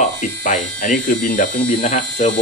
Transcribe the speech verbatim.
ก็ปิดไปอันนี้คือบินแบบเครื่องบินนะฮะเซอร์โว